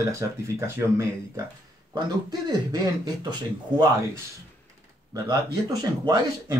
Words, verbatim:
de la certificación médica. Cuando ustedes ven estos enjuagues, ¿verdad? Y estos enjuagues en